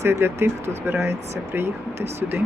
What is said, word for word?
Це для тих, хто збирається приїхати сюди.